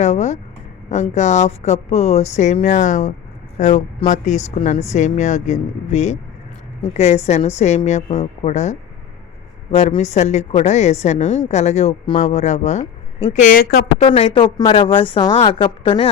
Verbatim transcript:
రవ్వ ఇంకా half cup సేమియా ఉప్మా తీసుకున్నాను. సేమియా ఇవి ఇంకా వేసాను. సేమియా కూడా వర్మిసల్లి కూడా వేసాను. ఇంకా అలాగే ఉప్మా రవ్వ ఇంకా ఏ కప్పుతోనైతే ఉప్మా రవ్వ వేసామో ఆ కప్తోనే